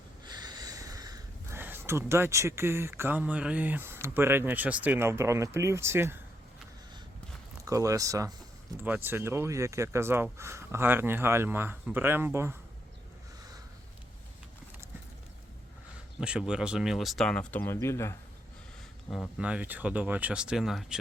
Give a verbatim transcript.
Тут датчики, камери, передня частина в бронеплівці, колеса двадцять два, як я казав, гарні гальма Brembo. Ну, щоб ви розуміли стан автомобіля, от, навіть ходова частина